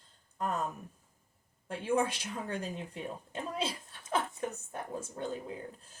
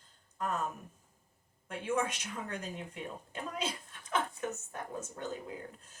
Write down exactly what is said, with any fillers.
Um, but you are stronger than you feel. Am I? Because that was really weird.